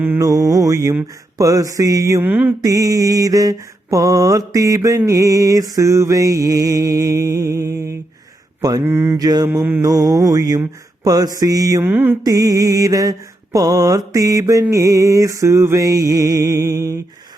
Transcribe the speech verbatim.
நோயும் பசியும் தீர பார்த்திபன் இயேசுவையே. பஞ்சமும் நோயும் பசியும் தீர பார்த்திபன் இயேசுவையே.